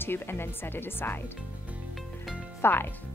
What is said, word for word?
tube and then set it aside. five.